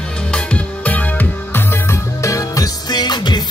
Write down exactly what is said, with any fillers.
(no speech)